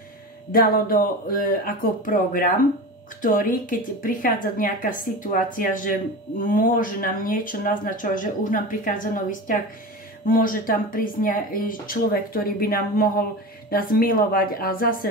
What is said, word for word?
dalo do, e, ako program, ktorý, keď prichádza nejaká situácia, že môže nám niečo naznačovať, že už nám prichádza nový vzťah, môže tam prísť človek, ktorý by nám mohol nás milovať a zase